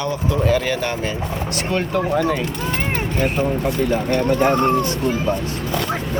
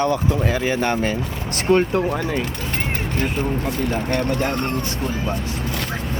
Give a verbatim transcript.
Hawak tong area namin. School tong ano eh. Itong kabila. Kaya madaming school bus.